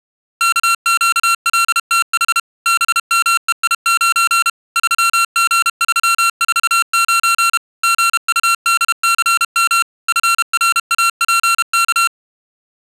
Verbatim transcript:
(no speech)